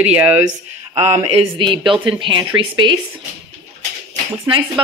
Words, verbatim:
videos um, is the built-in pantry space. What's nice about